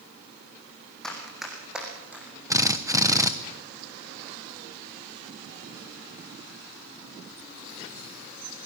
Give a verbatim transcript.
(no speech)